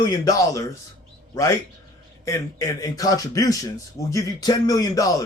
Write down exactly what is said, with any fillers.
million dollars, right? And, and, and contributions will give you ten million dollars.